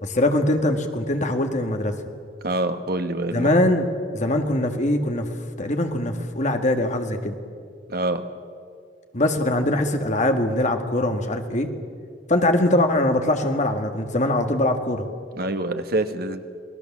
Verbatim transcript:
بس انا كنت انت مش كنت انت حولت من المدرسه. اه قول لي بقى إيه اللي- زمان زمان كنا في ايه، كنا في تقريبا كنا في اولى اعدادي او حاجه زي كده. اه بس فكان عندنا حصه العاب وبنلعب كوره ومش عارف ايه. فانت عارفني طبعا انا ما بطلعش من الملعب، انا كنت زمان على طول بلعب كوره. ايوه الاساسي لازم.